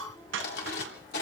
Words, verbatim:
(no speech)